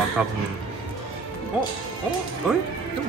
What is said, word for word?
多分おおえでも